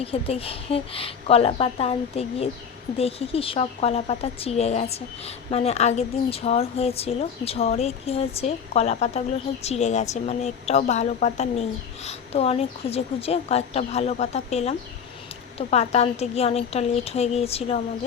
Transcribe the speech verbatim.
খেতে গিয়ে কলা পাতা আনতে গিয়ে দেখি কি সব কলা পাতা চিড়ে গেছে। মানে আগের দিন ঝড় হয়েছিল, ঝড়ে কি হয়েছে কলা পাতাগুলো সব চিড়ে গেছে, মানে একটাও ভালো পাতা নেই। তো অনেক খুঁজে খুঁজে কয়েকটা ভালো পাতা পেলাম। তো পাতা আনতে গিয়ে অনেকটা লেট হয়ে গিয়েছিল আমাদের।